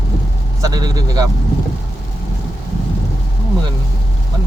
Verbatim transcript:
สั่นดึกๆเลยครับหมื่นมัน